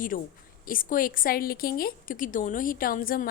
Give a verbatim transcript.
zero, इसको एक side लिखेंगे क्योंकि दोनों ही टर्म्स हम